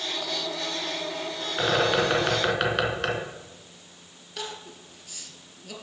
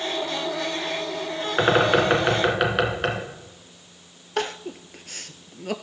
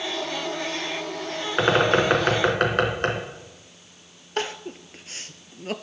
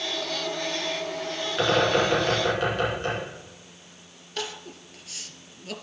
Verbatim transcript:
No.